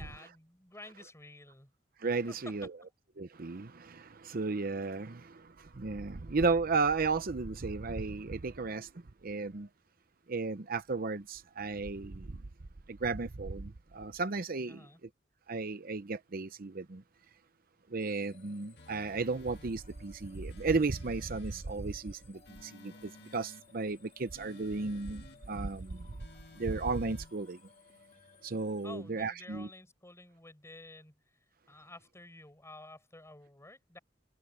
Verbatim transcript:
Yeah, grind is real. Grind is real, absolutely. So yeah, yeah. You know, uh, I also do the same. I I take a rest, and and afterwards I I grab my phone. Uh, sometimes I Uh-huh. it, I I get lazy when when I, I don't want to use the P C. Anyways, my son is always using the P C because, because my, my kids are doing um, their online schooling. So Oh, they're they're they're actually online schooling within uh, after you uh, after our work.